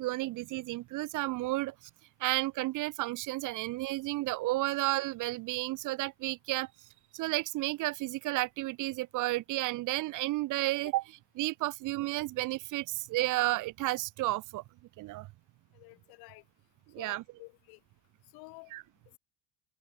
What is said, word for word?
chronic disease, improves our mood and continued functions, and enhancing the overall well-being, so that we can, so let's make a physical activities a priority, and then and the reap of luminous benefits uh, it has to offer. We can uh, That's right. So yeah. absolutely. So